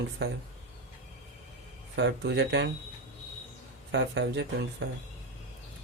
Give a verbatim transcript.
five, five two is ten, five five is twenty-five.